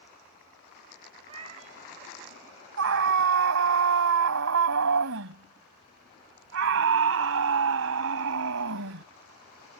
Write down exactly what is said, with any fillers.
(no speech)